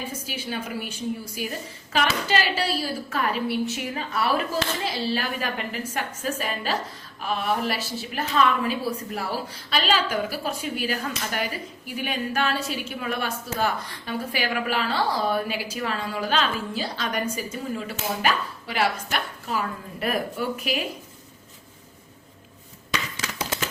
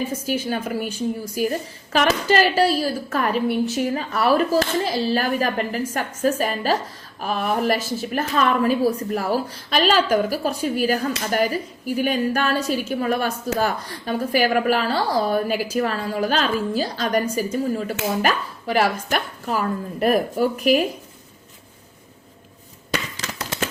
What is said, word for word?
Manifestation affirmation use ചെയ്ത് correct ആയിട്ട് ഈ ഒരു കാര്യം മീൻ ചെയ്യുന്ന ആ ഒരു പേഴ്സണ് എല്ലാവിധ അബൻഡൻസ്, സക്സസ് ആൻഡ് റിലേഷൻഷിപ്പിൽ ഹാർമണി പോസിബിൾ ആവും. അല്ലാത്തവർക്ക് കുറച്ച് വിരഹം, അതായത് ഇതിലെന്താണ് ശരിക്കുമുള്ള വസ്തുത, നമുക്ക് ഫേവറബിൾ ആണോ നെഗറ്റീവ് ആണോ എന്നുള്ളത് അറിഞ്ഞ് അതനുസരിച്ച് മുന്നോട്ട് പോകേണ്ട ഒരവസ്ഥ കാണുന്നുണ്ട്. ഓക്കെ.